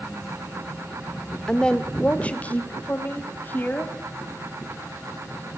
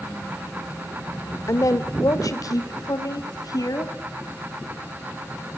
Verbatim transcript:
And then won't you keep for me here?